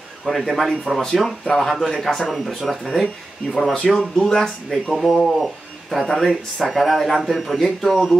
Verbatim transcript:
con el tema de la información, trabajando desde casa con impresoras tres D, información, dudas de cómo tratar de sacar adelante el proyecto,